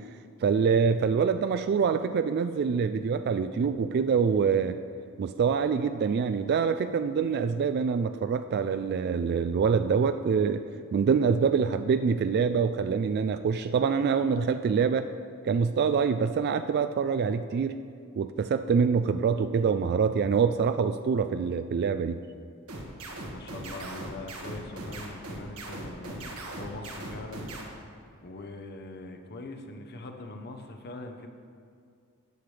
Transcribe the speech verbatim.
فال... فالولد ده مشهور، وعلى فكره بينزل فيديوهات على اليوتيوب وكده، ومستواه عالي جدا يعني. وده على فكره من ضمن اسباب، انا لما اتفرجت على ال... الولد دوت، من ضمن اسباب اللي حبتني في اللعبه وخلاني ان انا اخش. طبعا انا اول ما دخلت اللعبه كان مستوى ضعيف، بس انا قعدت بقى اتفرج عليه كتير واكتسبت منه خبرات وكده ومهارات يعني. هو بصراحه اسطوره في اللعبه دي. وكويس ان في حد من مصر فعلا كده.